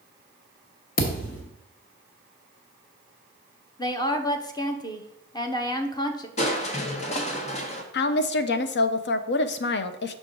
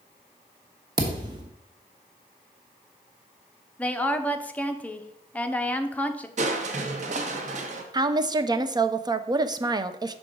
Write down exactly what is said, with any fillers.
They are but scanty, and I am conscious. How Mister Dennis Oglethorpe would have smiled if